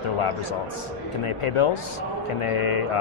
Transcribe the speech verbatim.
their lab results? Can they pay bills? Can they uh,